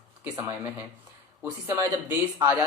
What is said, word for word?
के समय में है। उसी समय जब देश आजाद